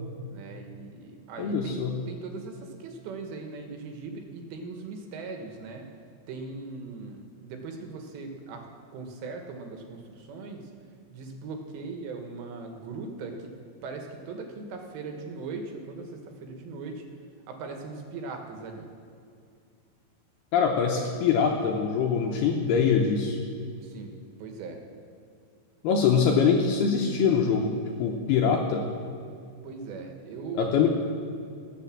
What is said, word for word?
né? E aí tem, Isso. tem todas essas questões aí na Ilha Gengibre e tem os mistérios, né? Tem depois que você a- conserta uma das construções, desbloqueia uma gruta que parece que toda quinta-feira de noite, ou toda sexta-feira de noite, aparecem uns piratas ali. Cara, parece pirata no jogo, eu não tinha ideia disso. Sim, pois é. Nossa, eu não sabia nem que isso existia no jogo. Tipo, pirata. Pois é. Eu Até me...